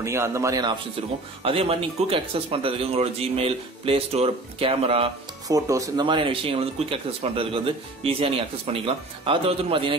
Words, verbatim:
அந்த மாதிரியான ஆப்ஷன்ஸ் இருக்கும். அதே மாதிரி நீங்க குயிக் அக்சஸ் பண்றதுக்கு உங்களோட Gmail, play store, camera, photos இந்த மாதிரியான விஷயங்கள் வந்து குயிக் அக்சஸ் பண்றதுக்கு வந்து ஈஸியா நீங்க அக்சஸ் பண்ணிக்கலாம். அது தவிர்த்து பாத்தீங்கன்னா